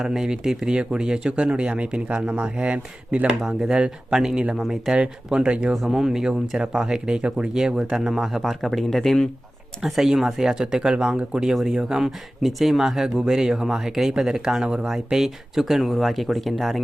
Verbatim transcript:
குமாரனை விட்டு பிரியக்கூடிய சுக்கிரனுடைய அமைப்பின் காரணமாக நிலம் வாங்குதல், பண்ணை நிலம் அமைத்தல் போன்ற யோகமும் மிகவும் சிறப்பாக கிடைக்கக்கூடிய ஒரு தருணமாக பார்க்கப்படுகின்றது. அசையும் அசையா சொத்துக்கள் வாங்கக்கூடிய ஒரு யோகம் நிச்சயமாக குபேர யோகமாக கிடைப்பதற்கான ஒரு வாய்ப்பை சுக்கிரன் உருவாக்கி கொடுக்கின்றார்.